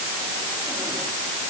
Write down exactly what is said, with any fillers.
(no speech)